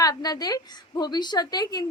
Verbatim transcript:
আপনাদের ভবিষ্যতে কিন্তু